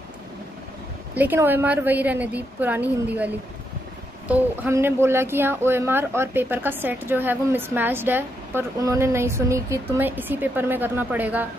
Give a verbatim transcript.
लेकिन O M R वही रहने दी, पुरानी हिंदी वाली। तो हमने बोला कि यहाँ ओ एम आर और पेपर का सेट जो है वो मिसमैच्ड है, पर उन्होंने नहीं सुनी कि तुम्हें इसी पेपर में करना पड़ेगा।